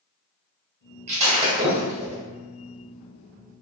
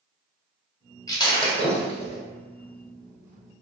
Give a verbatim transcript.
(no speech)